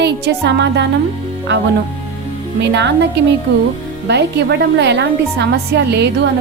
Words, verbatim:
ఇచ్చే సమాధానం అవును. మీ నాన్నకి మీకు బైక్ ఇవ్వడంలో ఎలాంటి సమస్య లేదు అని